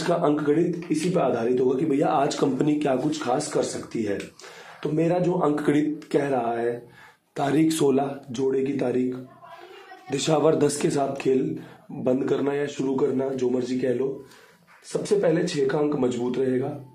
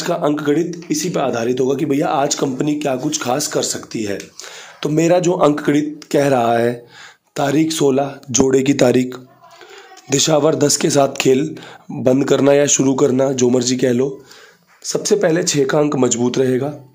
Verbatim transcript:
का अंकगणित इसी पे आधारित होगा कि भैया आज कंपनी क्या कुछ खास कर सकती है। तो मेरा जो अंकगणित कह रहा है, तारीख सोलह, जोड़े की तारीख, दिशावर दस के साथ खेल बंद करना या शुरू करना, जो मर्जी कह लो। सबसे पहले छः का अंक मजबूत रहेगा,